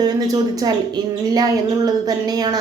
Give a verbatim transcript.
എന്ന് ചോദിച്ചാൽ ഇല്ല എന്നുള്ളത് തന്നെയാണ്